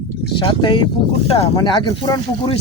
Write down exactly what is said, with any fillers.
সাথে এই পুকুরটা মানে আগের পুরান পুকুর